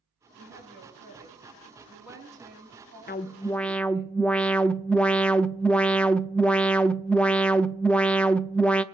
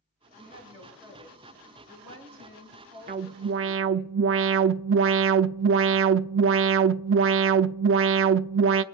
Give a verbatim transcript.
Wow, wow, wow, wow, wow, wow, wow.